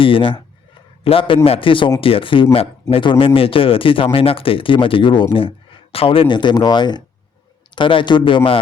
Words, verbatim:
นะและเป็นแมตช์ที่ทรงเกียรติคือแมตช์ในทัวร์นาเมนต์เมเจอร์ที่ทำให้นักเตะที่มาจากยุโรปเนี่ยเขาเล่นอย่างเต็มร้อยถ้าได้ชุดเดียวมา